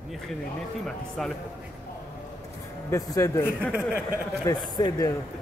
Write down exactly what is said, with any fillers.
אני הכי נהניתי מהטיסה לפה. בסדר, בסדר.